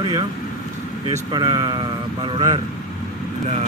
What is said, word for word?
es para valorar la